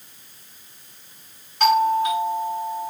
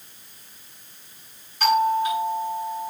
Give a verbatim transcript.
(no speech)